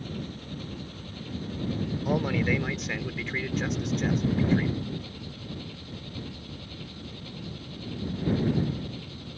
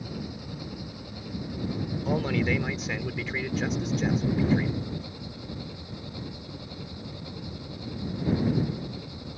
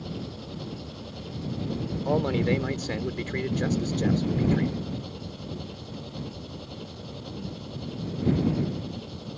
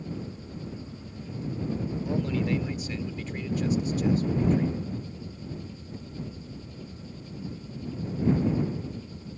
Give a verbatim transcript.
All money they might send would be treated just as Jeff's would be treated.